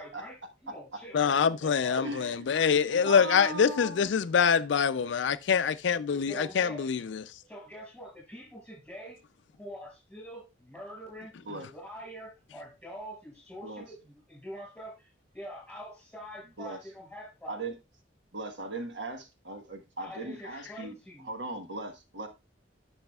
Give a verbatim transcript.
Nah, I'm playing. I'm playing. But hey, it, look, I this is this is bad Bible, man. I can't I can't believe I can't believe this. So guess what? The people today who are still murdering, who are liar, are dogs, who sorcerers, and doing stuff, they are outside Christ. They don't have Christ. I didn't bless. I didn't ask. I, I, I didn't ask you. Hold on, bless, bless.